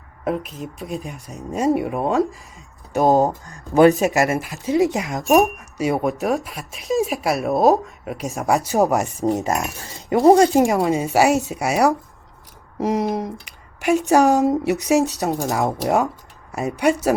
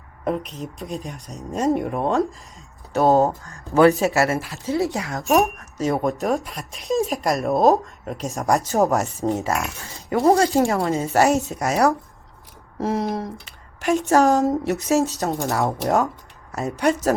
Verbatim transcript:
이렇게 예쁘게 되어서 있는 요런, 또 머리 색깔은 다 틀리게 하고 또 요것도 다 틀린 색깔로 이렇게 해서 맞추어 보았습니다. 요거 같은 경우는 사이즈가요 음, 팔 점 육 센티미터 정도 나오고요. 아니 팔 점